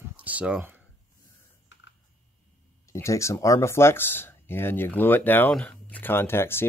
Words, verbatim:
So you take some Armaflex and you glue it down with contact cement.